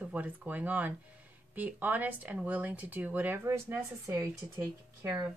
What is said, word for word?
of what is going on. Be honest and willing to do whatever is necessary to take care of